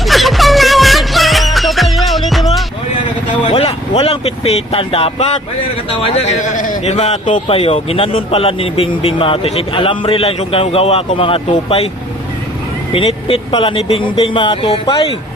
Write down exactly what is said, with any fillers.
Wala, walang pitpitan dapat. Di ba tupay o, ginanon pala ni Bingbing mga toys. Alamri lang yung gawa ko mga tupay. Pinitpit pala ni Bingbing mga tupay.